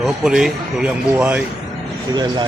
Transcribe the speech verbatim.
Hopefully, tuloy ang buhay, civil life.